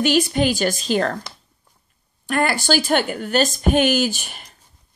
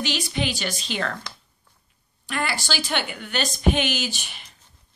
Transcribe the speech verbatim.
These pages here, I actually took this page